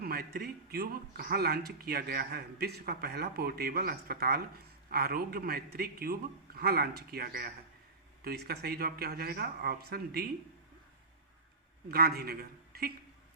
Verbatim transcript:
मैत्री क्यूब कहाँ लॉन्च किया गया है? विश्व का पहला पोर्टेबल अस्पताल आरोग्य मैत्री क्यूब कहाँ लॉन्च किया गया है? तो इसका सही जवाब क्या हो जाएगा? Option D, Gandhinagar. ठीक।